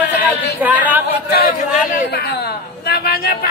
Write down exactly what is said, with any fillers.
Garam itu namanya Pak